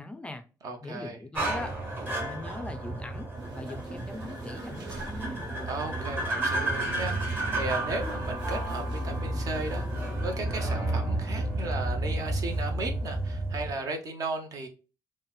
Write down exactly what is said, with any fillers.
ngắn nè. Ok. Nếu dùng buổi tối á, bạn nên nhớ là dưỡng ẩm và dùng kem chống nắng kỹ cho mình. Ok, bạn sẽ lưu ý á. Thì à, nếu mà mình kết hợp vitamin C đó với các cái sản phẩm khác như là niacinamide nè hay là retinol thì